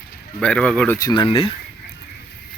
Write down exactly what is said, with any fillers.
భైరవ కూడా వచ్చిందండి.